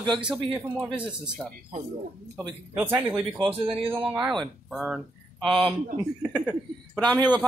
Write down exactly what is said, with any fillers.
Because he'll be here for more visits and stuff. He'll, be, he'll technically be closer than he is on Long Island. Burn. Um, but I'm here with